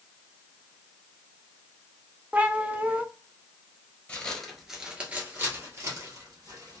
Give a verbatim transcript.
(no speech)